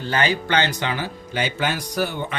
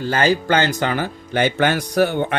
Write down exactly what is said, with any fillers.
Live plants ആണ്. Live plants